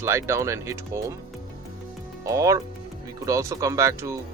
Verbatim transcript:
slide down and hit home, or we could also come back to